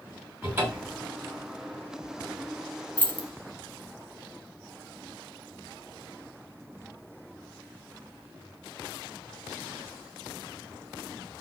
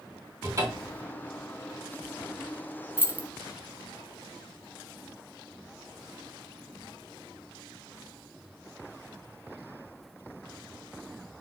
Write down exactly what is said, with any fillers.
(no speech)